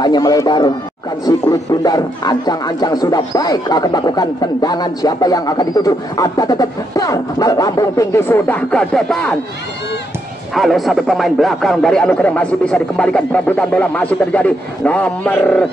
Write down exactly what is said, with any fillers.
hanya melebar kan si kulit bundar. Ancang-ancang sudah baik akan melakukan tendangan. Siapa yang akan dituju? Ada tetap melambung tinggi sudah ke depan. Halo, satu pemain belakang dari Anugerah masih bisa dikembalikan. Perebutan bola masih terjadi. Nomor